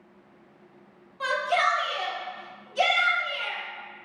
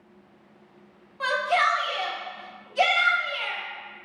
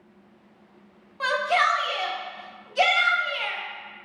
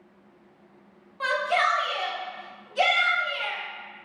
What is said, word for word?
We'll kill you! Get out here!